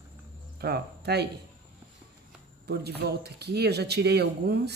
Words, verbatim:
Ó, tá aí. Pôr de volta aqui, eu já tirei alguns.